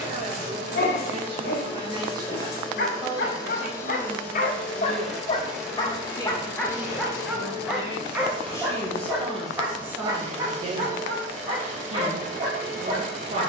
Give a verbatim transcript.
This makes financial inequality equally real. Black kids entering single parent shoes harm society daily. Home, work